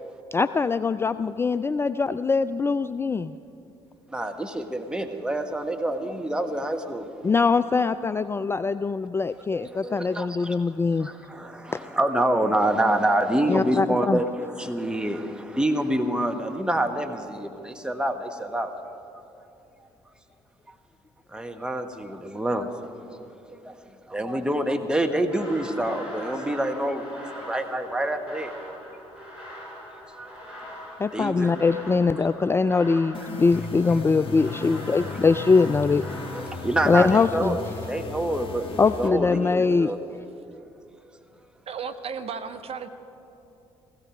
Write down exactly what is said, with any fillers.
I thought they gonna drop them again. Didn't they drop the Ledge Blues again? Nah, this shit been a minute. Last time they dropped these, I was in high school. No, I'm saying I think they're gonna like they doing the Black Cats. I think they're gonna do them again. Oh no, nah, nah, nah. These gonna be the ones that shit. These gonna be the ones. You know how lemons is, but they sell out. They sell out. I ain't lying to you with them lemons. They don't be doing. They they they do restock, but it don't be like no right like right after that. They probably made plenty though, cause they know these these, these gonna be a big shoot. They they should know that. You're not like, hopefully, they know it, but hopefully they made. One thing about it, I'm gonna try to